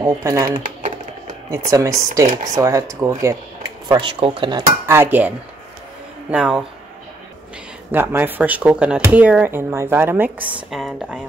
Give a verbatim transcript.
open and it's a mistake, so I had to go get fresh coconut again. Now got my fresh coconut here in my Vitamix, and I am